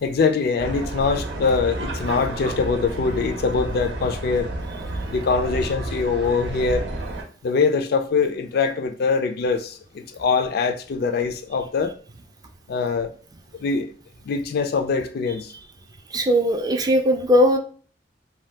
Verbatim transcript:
Exactly, and it's not uh, it's not just about the food. It's about the atmosphere, the conversations you overhear, the way the stuff will interact with the regulars. It's all adds to the rise of the uh, ri- richness of the experience. So if you could go